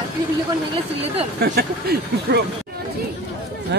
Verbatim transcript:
Bro.